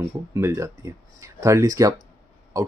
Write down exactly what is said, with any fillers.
हमको मिल जाती है। थर्डली इसकी आप